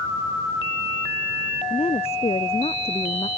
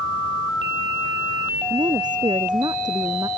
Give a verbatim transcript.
A man of spirit is not to be remote.